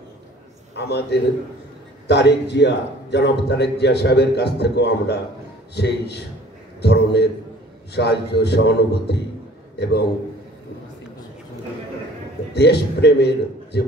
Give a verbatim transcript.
আমাদের তারেক জিয়া জনাব তারেক জিয়া সাহেবের কাছ থেকেও আমরা সেই ধরনের সাহায্য সহানুভূতি এবং দেশপ্রেমের যে